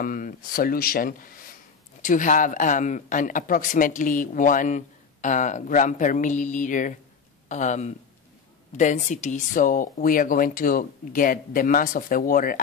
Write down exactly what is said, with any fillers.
um, solution to have um, an approximately one uh, gram per milliliter um, density. So we are going to get the mass of the water